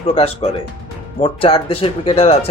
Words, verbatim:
প্রকাশ করে। মোট চার দেশের ক্রিকেটার আছে